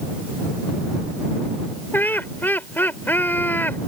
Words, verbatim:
(no speech)